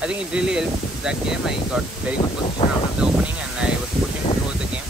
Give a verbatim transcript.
I think it really helped that game. I got very good position out of the opening and I was pushing through the game.